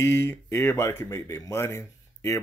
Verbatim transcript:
Everybody can make their money.